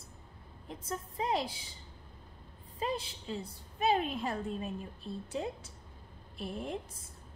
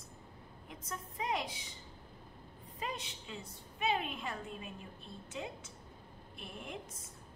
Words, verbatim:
It's a fish. Fish is very healthy when you eat it. It's